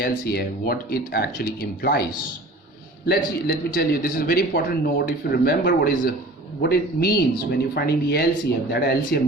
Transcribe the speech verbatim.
else here, what it actually implies. Let's let me tell you, this is a very important note. If you remember what is what it means when you're finding the L C M, that L C M